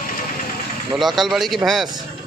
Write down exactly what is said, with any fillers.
मुलाकल बड़ी की भैंस।